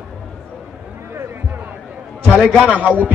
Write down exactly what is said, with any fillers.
Charlie Ghana, how will be